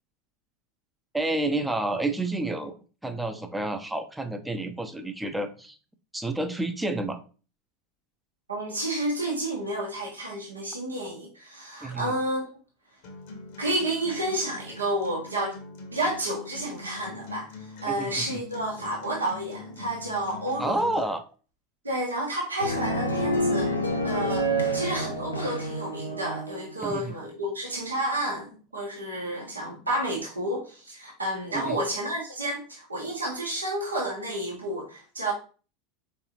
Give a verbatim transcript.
哎，你好，哎，最近有看到什么样好看的电影，或者你觉得值得推荐的吗？嗯，其实最近没有太看什么新电影，嗯哼。嗯，可以给你分享一个我比较比较久之前看的吧，嗯呃，是一哼嗯哼。个法国导演，他叫欧龙，啊。对，然后他拍出来的片子，呃，其实很多部都挺有名的，有一个什么嗯哼《泳池情杀案》，或者是像《八美图》，嗯，然后我嗯哼。前段时间我印象最深刻的那一部叫。